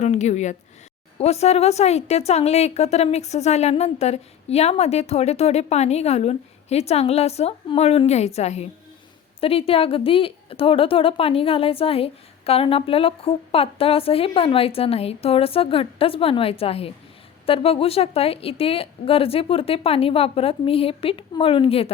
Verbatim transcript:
करून घेऊयात व सर्व साहित्य चांगले एकत्र मिक्स झाल्यानंतर यामध्ये थोडे थोडे पाणी घालून हे चांगलं असं मळून घ्यायचं आहे। तर इथे अगदी थोडं थोडं पाणी घालायचं आहे, कारण आपल्याला खूप पातळ असं हे बनवायचं नाही, थोडंसं घट्टच बनवायचं आहे। तर बघू शकताय इथे गरजेपुरते पाणी वापरत मी हे पीठ मळून घेत आहे।